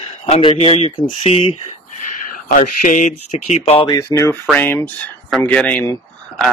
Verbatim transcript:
Under here you can see our shades to keep all these new frames from getting